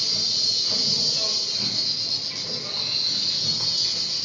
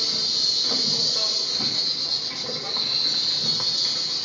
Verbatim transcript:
(no speech)